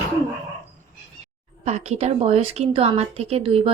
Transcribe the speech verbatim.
পাখিটার বয়স কিন্তু আমার থেকে দুই বছর